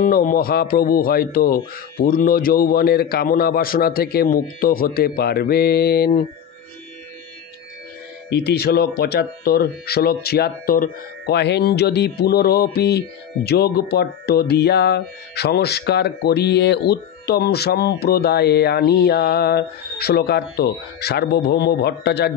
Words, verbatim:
মহাপ্রভু হয়তো পূর্ণ যৌবনের কামনা বাসনা থেকে মুক্ত হতে পারবেন। ইতি শ্লোক পঁচাত্তর। শ্লোক ছিয়াত্তর। কহেন যদি পুনরপি যোগপট্ট দিয়া সংস্কার করিয়ে উত্তম সম্প্রদায়ে আনিয়া। শ্লোকার্থ। সার্বভৌম ভট্টাচার্য